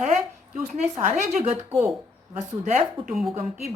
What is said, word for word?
है कि उसने सारे जगत को वसुधैव कुटुंबकम की